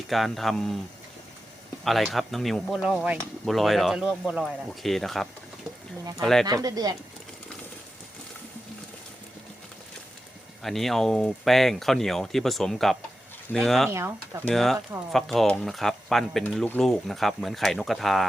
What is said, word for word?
การทำอะไรครับน้องนิวบัวลอยบัวลอยเหรอจะลวกบัวลอยแล้วโอเคนะครับขั้นแรกก็น้ำเดือดอันนี้เอาแป้งข้าวเหนียวที่ผสมกับเนื้อเนื้อฟักทองนะครับปั้นเป็นลูกๆนะครับเหมือนไข่นกกระทา